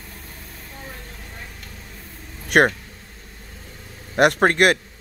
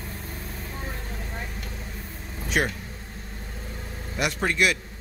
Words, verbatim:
Sure. That's pretty good.